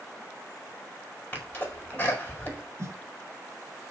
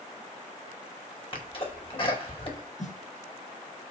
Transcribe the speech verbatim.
(no speech)